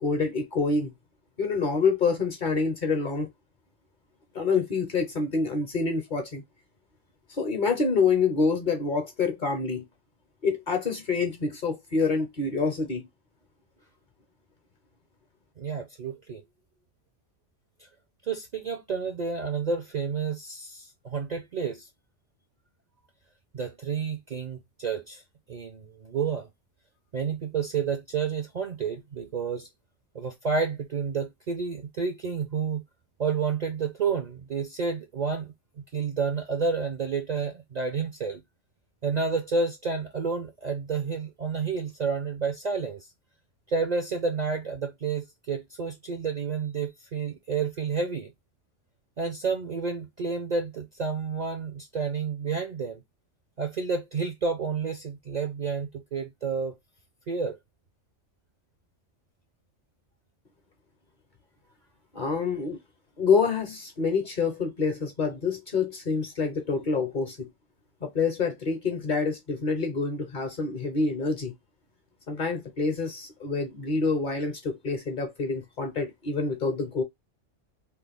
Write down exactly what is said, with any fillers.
cold and echoing. Even a normal person standing inside a long tunnel feels like something unseen and watching. So imagine knowing a ghost that walks there calmly. It adds a strange mix of fear and curiosity. Yeah, absolutely. So speaking of tunnel, there another famous haunted place, the Three King Church in Goa. Many people say the church is haunted because of a fight between the kiri- three kings who all wanted the throne. They said one killed the other and the later died himself. And now the church stands alone at the hill on a hill surrounded by silence. Travelers say the night at the place gets so still that even they feel air feel heavy. And some even claim that th- someone standing behind them. I feel that hilltop only is left behind to create the fear. Um, Goa has many cheerful places, but this church seems like the total opposite. A place where three kings died is definitely going to have some heavy energy. Sometimes the places where greed or violence took place end up feeling haunted even without the ghost.